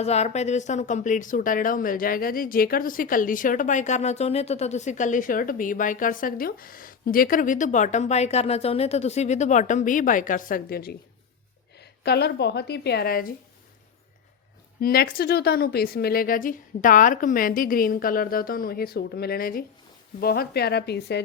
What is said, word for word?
ਹਜ਼ਾਰ ਰੁਪਏ ਦੇ ਵਿੱਚ ਤੁਹਾਨੂੰ ਕੰਪਲੀਟ ਸੂਟ ਆ ਜਿਹੜਾ ਉਹ ਮਿਲ ਜਾਏਗਾ ਜੀ। ਜੇਕਰ ਤੁਸੀਂ ਕੱਲੀ ਸ਼ਰਟ ਬਾਈ ਕਰਨਾ ਚਾਹੁੰਦੇ ਹੋ ਤਾਂ ਤੁਸੀਂ ਕੱਲੀ ਸ਼ਰਟ ਵੀ ਬਾਈ ਕਰ ਸਕਦੇ ਹੋ। ਜੇਕਰ ਵਿਦ ਬਾਟਮ ਬਾਈ ਕਰਨਾ ਚਾਹੁੰਦੇ ਹੋ ਤਾਂ ਤੁਸੀਂ ਵਿਦ ਬਾਟਮ ਵੀ ਬਾਈ ਕਰ ਸਕਦੇ ਹੋ ਜੀ। ਕਲਰ ਬਹੁਤ ਹੀ ਪਿਆਰਾ ਹੈ ਜੀ। ਨੈਕਸਟ ਜੋ ਤੁਹਾਨੂੰ ਪੀਸ ਮਿਲੇਗਾ ਜੀ, ਡਾਰਕ ਮਹਿੰਦੀ ਗ੍ਰੀਨ ਕਲਰ ਦਾ ਤੁਹਾਨੂੰ ਇਹ ਸੂਟ ਮਿਲਣਾ ਜੀ। ਬਹੁਤ ਪਿਆਰਾ ਪੀਸ ਹੈ।